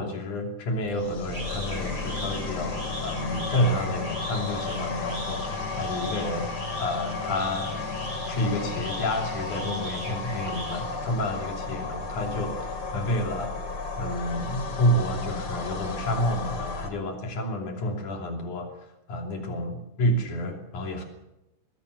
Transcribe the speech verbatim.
其实身边也有很多人，他们也是稍微比较呃正能量的人，他们就喜欢说，呃，有一个人，呃，他是一个企业家，其实在中国也挺挺有名的，创办了这个企业之后，他就为了，嗯，中国就是有很多沙漠嘛，他就往在沙漠里面种植了很多啊、呃、那种绿植，然后也